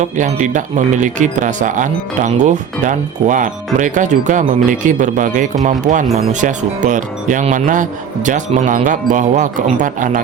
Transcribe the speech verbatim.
yang tidak memiliki perasaan, tangguh, dan kuat. Mereka juga memiliki berbagai kemampuan manusia super, yang mana Josh menganggap bahwa keempat anak